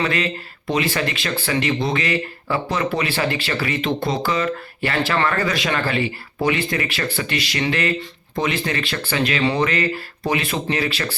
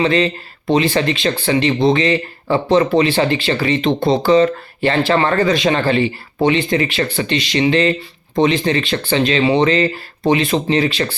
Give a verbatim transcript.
मध्ये पोलीस अधीक्षक Sandeep Ghoge, upper police अधीक्षक रितू खोकर यांच्या मार्गदर्शनाखाली पोलीस निरीक्षक सतीश शिंदे, पोलीस निरीक्षक संजय मोरे, पोलीस उपनिरीक्षक